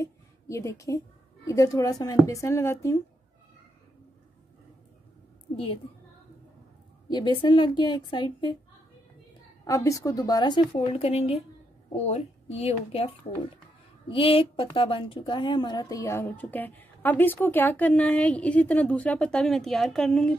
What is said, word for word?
ये देखें, इधर थोड़ा सा मैं बेसन लगाती हूँ। ये ये बेसन लग गया एक साइड पे। अब इसको दोबारा से फोल्ड करेंगे और ये हो गया फोल्ड। ये एक पत्ता बन चुका है हमारा, तैयार हो चुका है। अब इसको क्या करना है, इसी तरह दूसरा पत्ता भी मैं तैयार कर लूँगी।